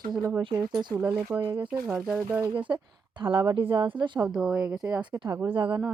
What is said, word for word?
ছিল পরিষ্কার হয়েছে, চুলা লেপা হয়ে গেছে, ঘর ঝাড়ু দেওয়া হয়ে গেছে, থালা বাটি যা আসলে সব ধোয়া হয়ে গেছে। আজকে ঠাকুর জাগানো